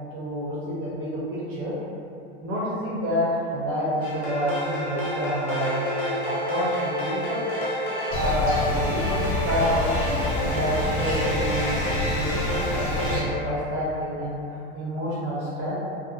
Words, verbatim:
to see the bigger picture, noticing that life is never linear from like opportunity, but uh, uh, like uh, perspective and emotional strength.